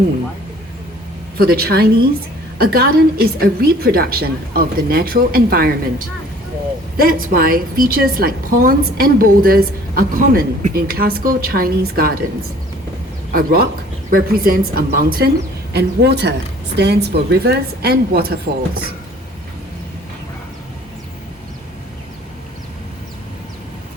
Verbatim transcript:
For the Chinese, a garden is a reproduction of the natural environment. That's why features like ponds and boulders are common in classical Chinese gardens. A rock represents a mountain, and water stands for rivers and waterfalls.